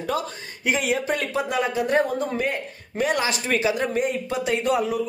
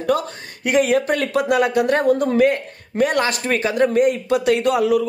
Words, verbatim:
ಈಗ ಏಪ್ರಿಲ್ ಇಪ್ಪತ್ನಾಲ್ಕು ಅಂದ್ರೆ ಒಂದು ಮೇ ಮೇ ಲಾಸ್ಟ್ ವೀಕ್ ಅಂದ್ರೆ ಮೇ ಇಪ್ಪತ್ತೈದು ಅಲ್ಲಿವರೆಗೂ